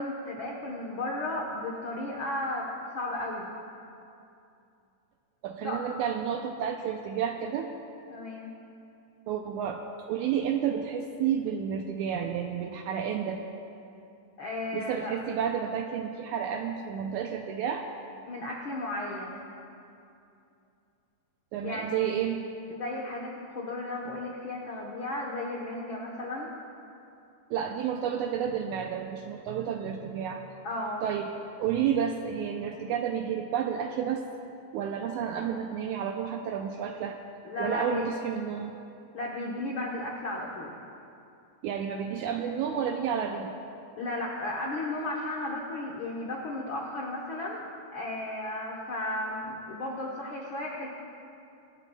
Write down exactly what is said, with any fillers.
كنت باكل من بره بطريقه صعبه قوي. طب خلينا نرجع للنقطة بتاعت الارتجاع كده. تمام. هو قوليلي امتى بتحسي بالارتجاع، يعني بالحرقان ده؟ لسه آه بتحسي بعد ما تاكلي ان في حرقان في منطقة الارتجاع؟ من اكل معين. تمام، زي يعني ايه؟ زي الحاجات الخضار اللي انا بقولك فيها تغذية، زي الرنجة مثلا. لا دي مرتبطة كده بالمعدة، مش مرتبطة بالارتجاع. اه. طيب قوليلي بس، هي الارتجاع ده بيجيلك بعد الأكل بس، ولا مثلا قبل ما تنامي على طول حتى لو مش واكلة، لا ولا لا أول ما بي... تصحي من النوم؟ لا بيجيلي بعد الاكل على طول. يعني ما بيجيش قبل النوم ولا بيجي على الريق؟ لا لا قبل النوم عشان انا باكل، يعني باكل متأخر مثلا. آه ف وبفضل صاحية شوية حلو.